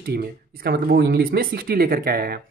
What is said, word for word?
Sixty में, इसका मतलब वो इंग्लिश में सिक्सटी लेकर के आया है।